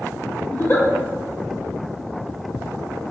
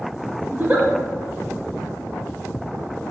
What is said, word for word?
(no speech)